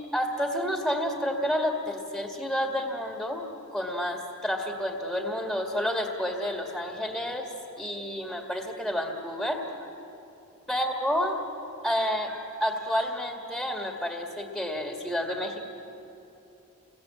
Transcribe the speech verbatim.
Hasta hace unos años creo que era la tercera ciudad del mundo con más tráfico en todo el mundo, solo después de Los Ángeles y me parece que de Vancouver. Pero eh, actualmente me parece que Ciudad de México.